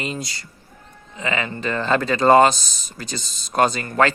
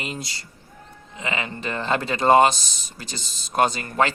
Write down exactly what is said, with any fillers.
change and uh, habitat loss, which is causing white